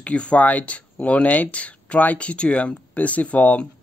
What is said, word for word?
Liquefied Lonnate Trichitium Pisiform